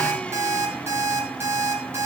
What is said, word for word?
(no speech)